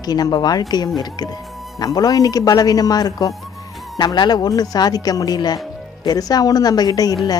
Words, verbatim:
நம்ம வாழ்க்கையும் இருக்குது. நம்மளும் இன்றைக்கி பலவீனமாக இருக்கோம், நம்மளால் ஒன்றும் சாதிக்க முடியல, பெருசாக ஒன்றும் நம்மக்கிட்ட இல்லை.